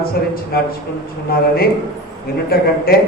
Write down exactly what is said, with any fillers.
అనుసరించి నడుచుకుంటున్నారని వినుట కంటే